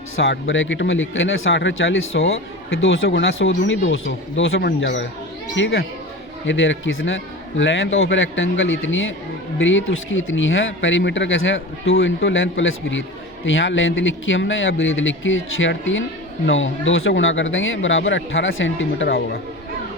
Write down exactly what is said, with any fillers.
साठ ब्रैकेट में लिखा है ना, साठ रे चालीस सौ, फिर दो सौ गुना सौ दूनी दो सौ, दो सौ बन जाएगा। ठीक है, ये दे रखी इसने। लेंथ ऑफ रेक्टेंगल इतनी है, ब्रीथ उसकी इतनी है, पेरीमीटर कैसे है two into length plus breathe. तो यहाँ लेंथ लिखी हमने या ब्रीथ लिखी, छः तीन नौ, दो सौ गुना कर देंगे बराबर अट्ठारह सेंटीमीटर आओगा।